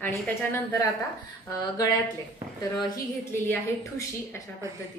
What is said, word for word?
आणि त्याच्यानंतर आता गळ्यातले तर ही घेतलेली आहे ठुशी अशा पद्धती